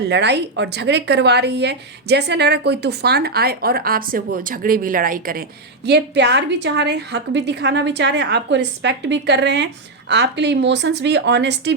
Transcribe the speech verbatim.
लड़ाई और झगड़े करवा रही है, जैसे लग रहा है कोई तूफान आए और आपसे वो झगड़े भी लड़ाई करें। ये प्यार भी चाह रहे हैं, हक भी दिखाना भी चाह रहे हैं, आपको रिस्पेक्ट भी कर रहे हैं, आपके लिए इमोशंस भी, ऑनेस्टी